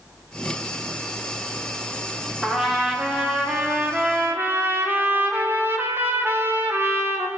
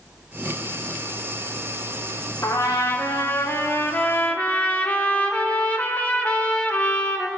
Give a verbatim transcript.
(no speech)